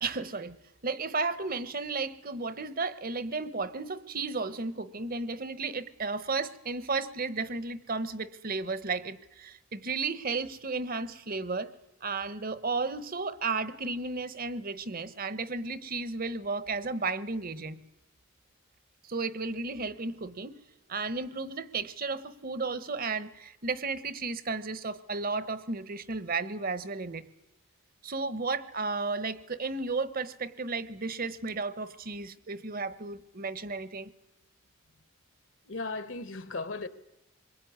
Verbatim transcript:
Sorry. Like if I have to mention like what is the like the importance of cheese also in cooking, then definitely it uh, first in first place definitely it comes with flavors. Like it it really helps to enhance flavor and uh, also add creaminess and richness, and definitely cheese will work as a binding agent, so it will really help in cooking and improves the texture of a food also. And definitely cheese consists of a lot of nutritional value as well in it. So what uh like in your perspective, like dishes made out of cheese, if you have to mention anything? Yeah, I think you covered it.